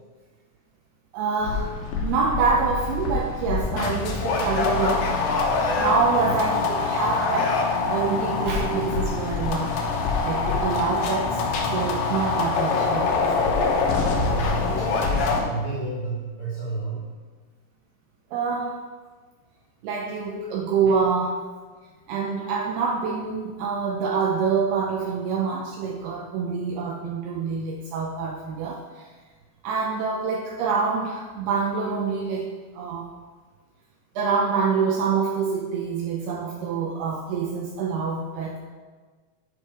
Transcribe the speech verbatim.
Uh, Not that often, but yes, I used to travel a lot. Now that I have pet, I only go to places where I know, like with the large pets, they not that much like Why do you go to the pets alone? uh, like you uh, Goa, and I've not been uh, the other part of India much. Like uh, only I've been to only like south part of India, and uh, like around Bangalore only, like uh, around Bangalore, some of the cities, like some of the uh, places allowed pets.